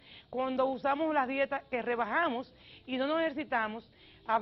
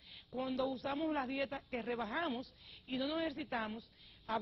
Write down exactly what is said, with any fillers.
Cuando usamos las dietas que rebajamos y no nos ejercitamos,